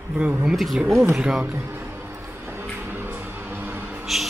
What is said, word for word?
Bro, hoe moet ik hier over geraken?